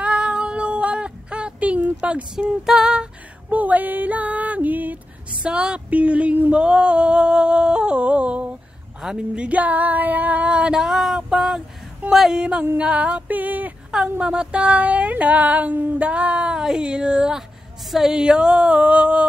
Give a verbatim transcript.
Ang luwalhating pagsinta, buhay langit sa piling mo. Aming ligaya na pag may mga api ang mamatay lang dahil sa'yo.